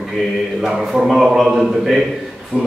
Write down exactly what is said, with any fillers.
Que la reforma laboral del P P